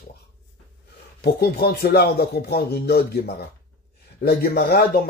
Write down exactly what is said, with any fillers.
Pour comprendre cela, on doit comprendre une autre Gemara. La Gemara dans